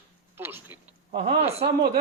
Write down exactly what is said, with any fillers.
Puškin. Aha, samo